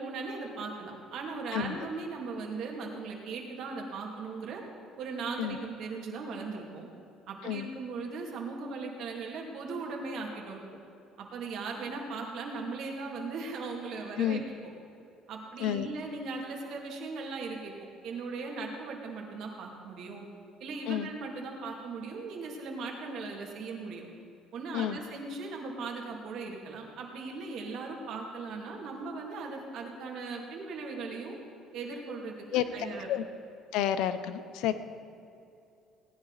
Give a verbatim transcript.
உடனே அத பார்க்கலாம். ஆனா ஒரு ஆமா. ஆல்பமே நம்ம வந்து மத்தவங்கள கேட்டு தான் அத பார்க்கணுங்கிற ஒரு ம். நாகரிகம் தெரிஞ்சு தான் வளர்ந்துருக்கோம். அப்படி ம். இருக்கும்பொழுது சமூக வலைத்தளங்கள்ல பொது உடைமை ஆக்கிட்டோம் இப்போ. அப்ப அத யார் வேணா பார்க்கலாம். நம்மளே தான் வந்து அவங்கள ம். வரவேற்றுப்போம். அப்படி இல்ல ம். நீங்க அதுல சில விஷயங்கள்லாம் இருக்கு இப்போ. என்னுடைய நட்பு வட்டம் மட்டும் தான் பார்க்க முடியும். இல்ல ம். இவர்கள் மட்டும் தான் பார்க்க முடியும். நீங்க சில மாற்றங்கள் அதுல செய்ய முடியும். ஒண்ணு அத ம். செஞ்சு நம்ம பாதுகாப்போட இருக்கலாம். அப்படி இல்ல எல்லாரும் பார்க்கலான்னா, நம்ம வந்து அத அதுக்கான பின்விளைவுகளையும் எதிர்கொள்றதுக்கு ஏற்க தயாரா இருக்கணும். தயாரா இருக்கணும். சரி.